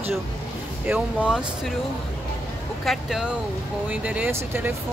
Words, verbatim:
Eu mostro o cartão com o endereço e telefone.